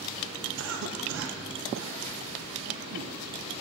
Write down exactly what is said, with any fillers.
(no speech)